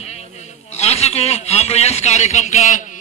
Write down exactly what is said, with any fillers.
आजको हाम्रो यस कार्यक्रमका